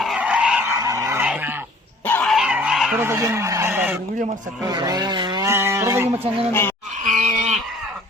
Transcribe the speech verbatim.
थोड़ा सा वीडियो मत सकते थोड़ा सा मत